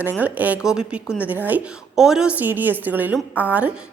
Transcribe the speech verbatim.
പ്രവർത്തനങ്ങൾ ഏകോപിപ്പിക്കുന്നതിനായി ഓരോ C D എസുകളിലും ആറ്